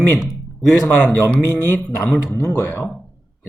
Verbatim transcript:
연민, 우리 여기서 말하는 연민이 남을 돕는 거예요.